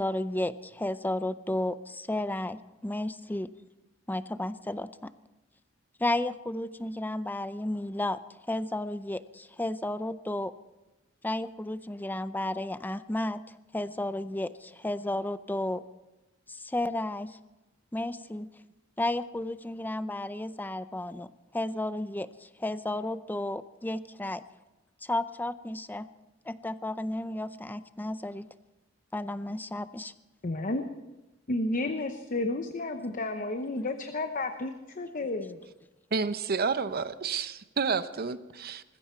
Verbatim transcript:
هزار و یک، هزار و دو، سه رای. مرسی. مایکا بسته لطفا. رای خروج میگیرم برای میلاد هزار و یک، هزار و دو. رای خروج میگیرم برای احمد هزار و یک، هزار و دو، سه رای. مرسی. رای خروج میگیرم برای زربانو هزار و یک، هزار و دو، یک رای. چاپ چاپ میشه. اتفاق نمیافته. اک نذارید. حالا من شب میشه. من یه نصف روز نبودم و این میلاد چقدر وقیح شده. امسیا رو باش رفته بود